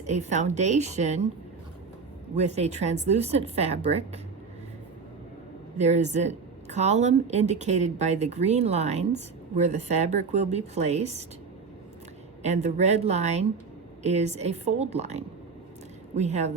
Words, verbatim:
a foundation with a translucent fabric. There is a column indicated by the green lines where the fabric will be placed, and the red line is a fold line. We have